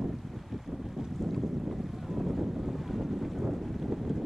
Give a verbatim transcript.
(no speech)